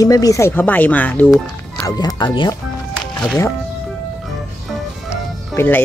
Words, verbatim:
ที่แม่บีใส่ผ้าใบมาดูเอาแล้วเอาแล้วเอาแล้วเป็นไร